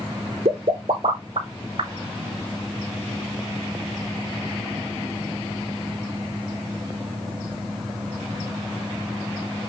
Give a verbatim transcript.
(no speech)